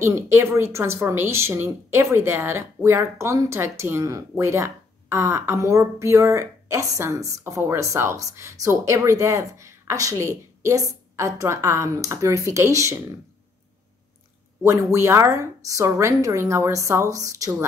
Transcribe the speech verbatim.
in every transformation, in every death, we are contacting with a, a, a more pure essence of ourselves. So every death actually is a, um, a purification when we are surrendering ourselves to life.